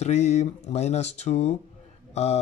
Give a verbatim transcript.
three minus two uh,